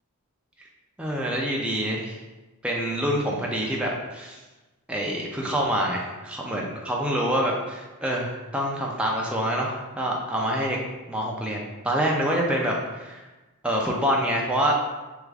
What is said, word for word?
เออแล้วอยู่ดีเป็นรุ่นผมพอดีที่แบบไอ้เพิ่งเข้ามาไงเขาเหมือนเขาเพิ่งรู้ว่าแบบเออต้องทำตามกระทรวงแล้วเนาะก็เอามาให้เด็กม .หก เรียนตอนแรกนึกว่าจะเป็นแบบเออฟุตบอลไงเพราะว่า